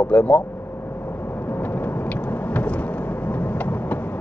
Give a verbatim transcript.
problemo.